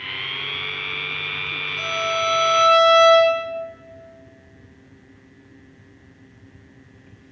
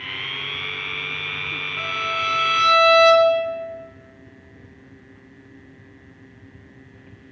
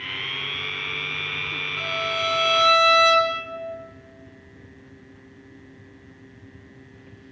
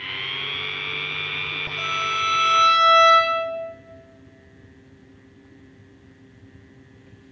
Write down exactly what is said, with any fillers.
(no speech)